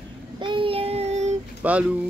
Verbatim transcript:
Baloo. Baloo.